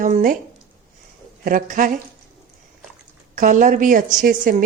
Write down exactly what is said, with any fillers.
हमने रखा है। कलर भी अच्छे से